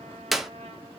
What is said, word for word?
(no speech)